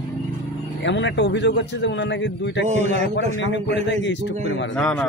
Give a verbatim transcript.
এমন একটা অভিযোগ হচ্ছে যে ওনার নাকি দুইটা কিল মারার পরে উনি এমনি পড়ে যায় গিয়ে স্ট্রোক করে মারা। না না